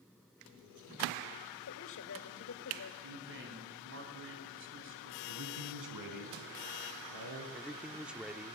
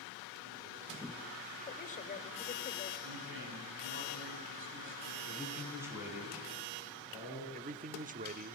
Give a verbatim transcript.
Everything is ready. Everything is ready.